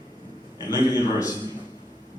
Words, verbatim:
and Lincoln University.